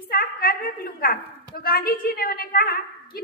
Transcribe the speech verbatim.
साफ कर रख लूंगा। तो गांधी जी ने उन्हें कहा कि